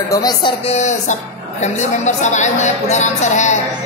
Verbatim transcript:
डोमेश sir के सब family member सब आए हुए हैं। पुनाराम सर है,